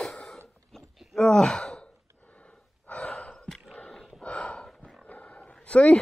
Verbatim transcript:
Uh, see?